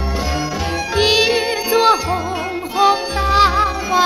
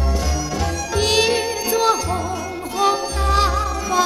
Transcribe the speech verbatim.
一座红红大